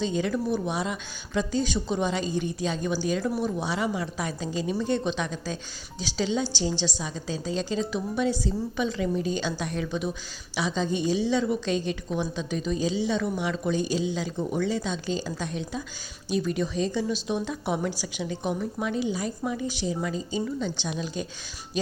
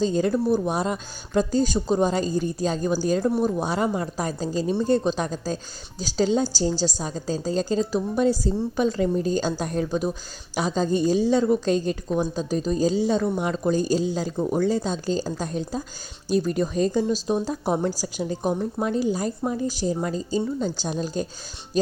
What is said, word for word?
ಎರಡು ಮೂರು ವಾರ ಪ್ರತಿ ಶುಕ್ರವಾರ ಈ ರೀತಿಯಾಗಿ ಒಂದು ಎರಡು ಮೂರು ವಾರ ಮಾಡ್ತಾ ಇದ್ದಂಗೆ ನಿಮಗೆ ಗೊತ್ತಾಗುತ್ತೆ ಎಷ್ಟೆಲ್ಲ ಚೇಂಜಸ್ ಆಗುತ್ತೆ ಅಂತ. ಯಾಕೆಂದರೆ ತುಂಬಾ ಸಿಂಪಲ್ ರೆಮಿಡಿ ಅಂತ ಹೇಳ್ಬೋದು. ಹಾಗಾಗಿ ಎಲ್ಲರಿಗೂ ಕೈಗೆಟುಕುವಂಥದ್ದು ಇದು. ಎಲ್ಲರೂ ಮಾಡ್ಕೊಳ್ಳಿ, ಎಲ್ಲರಿಗೂ ಒಳ್ಳೆಯದಾಗಲಿ ಅಂತ ಹೇಳ್ತಾ ಈ ವಿಡಿಯೋ ಹೇಗನ್ನಿಸ್ತು ಅಂತ ಕಾಮೆಂಟ್ ಸೆಕ್ಷನಲ್ಲಿ ಕಾಮೆಂಟ್ ಮಾಡಿ, ಲೈಕ್ ಮಾಡಿ, ಶೇರ್ ಮಾಡಿ. ಇನ್ನೂ ನನ್ನ ಚಾನಲ್ಗೆ